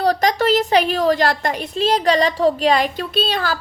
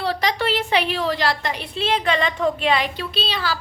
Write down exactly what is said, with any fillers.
होता तो ये सही हो जाता, इसलिए गलत हो गया है क्योंकि यहाँ